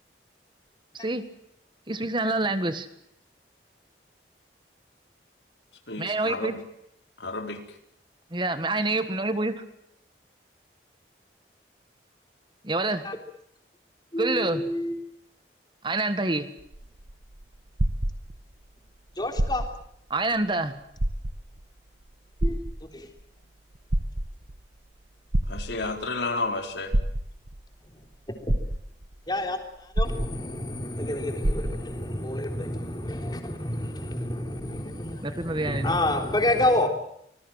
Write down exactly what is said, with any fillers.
See, he speaks another language. Speaks May I know Arab, it? Arabic. Yeah, may I know it? Know it? Ya mana? Gulu. Aina anta hi. George ka. Aina anta. പക്ഷേ യാത്രയിലാണോ പക്ഷേ യാ യാ no ഇതൊക്കെ ഇതൊക്കെ ഒരു മോളിൽ ഉണ്ട് ആ ഇപ്പോ കേൾക്കാവോ